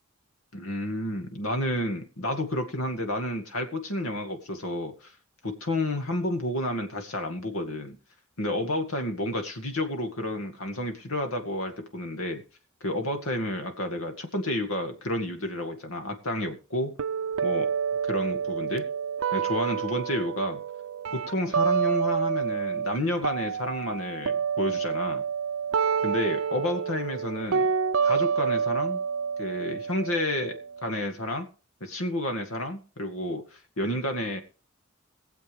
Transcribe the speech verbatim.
음, 나는, 나도 그렇긴 한데 나는 잘 꽂히는 영화가 없어서 보통 한 번 보고 나면 다시 잘 안 보거든. 근데 어바웃 타임 뭔가 주기적으로 그런 감성이 필요하다고 할 때 보는데 그 어바웃 타임을 아까 내가 첫 번째 이유가 그런 이유들이라고 했잖아. 악당이 없고 뭐 그런 부분들. 내가 좋아하는 두 번째 이유가 보통 사랑 영화 하면은 남녀 간의 사랑만을 보여주잖아. 근데 어바웃 타임에서는 가족 간의 사랑, 그 형제 간의 사랑, 친구 간의 사랑, 그리고 연인 간의